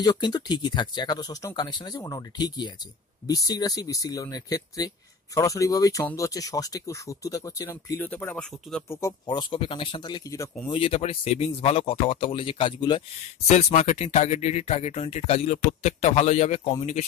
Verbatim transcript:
যোগ কিন্তু ঠিকই থাকছে, একাদশ অষ্টম কানেকশন আছে, মোটামুটি ঠিকই আছে। বৃশ্চিক রাশি, বৃশ্চিক লগ্নের ক্ষেত্রে সরাসরিভাবেই চন্দ্র হচ্ছে ষষ্ঠে, কেউ শত্রুতা করছে এরকম ফিল হতে পারে, আবার শত্রুতার প্রকোপ হরস্কোপে কানেকশন থাকলে কিছুটা কমেও যেতে পারে। সেভিংস ভালো, কথাবার্তা বলে যে কাজগুলো, sales marketing, target dated, target oriented কাজগুলো প্রত্যেকটা ভালো যাবে। কমিউনিকেশন